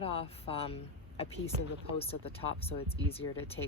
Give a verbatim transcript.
off um, a piece of the post at the top so it's easier to take